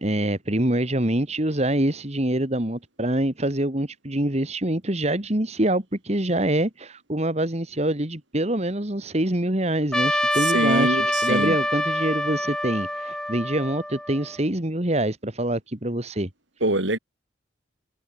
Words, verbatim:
é, primordialmente usar esse dinheiro da moto para fazer algum tipo de investimento já de inicial, porque já é uma base inicial ali de pelo menos uns seis mil reais, né? Chutando baixo. Sim, Tipo, sim. Gabriel, quanto dinheiro você tem? Vendi a moto, eu tenho seis mil reais para falar aqui para você. Pô, legal.